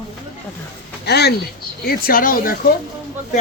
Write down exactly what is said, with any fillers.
and এছাড়াও দেখো